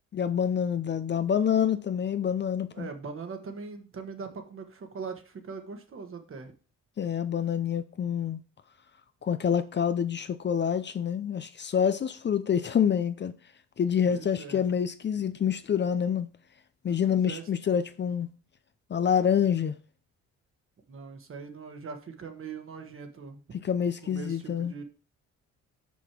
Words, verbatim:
E a banana dá, dá banana também, banana, pô. É, banana também, também dá pra comer com chocolate que fica gostoso até. É, a bananinha com, com aquela calda de chocolate, né? Acho que só essas frutas aí também, cara. Porque de resto eu Pois acho que é é. meio esquisito misturar, né, mano? Imagina Isso mis- é. misturar tipo um- uma laranja. Não, isso aí não, já fica meio nojento Fica meio comer esse esquisito, tipo né? de.